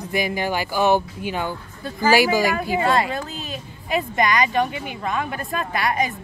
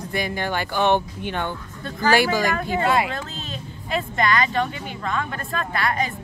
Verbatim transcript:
then they're like, oh, you know, labeling people. Really, it's bad. Don't get me wrong, but it's not that as